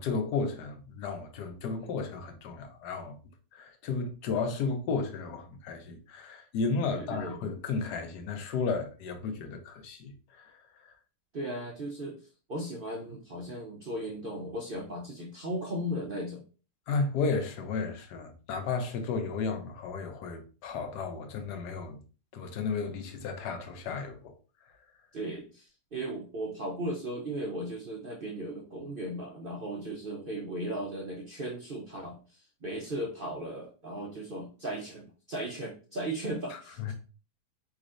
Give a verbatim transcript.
这个过程让我就这个过程很重要，然后这个主要是这个过程让我很开心。赢了当然会更开心，但输了也不觉得可惜。对啊，就是我喜欢好像做运动，我喜欢把自己掏空的那种。哎，我也是，我也是，哪怕是做有氧的话，我也会跑到我真的没有，我真的没有力气再踏出下一步。对，因为我跑步的时候，因为我就是那边有一个公园嘛，然后就是会围绕着那个圈数跑，每一次跑了，然后就说再一圈，再一圈，再一圈吧。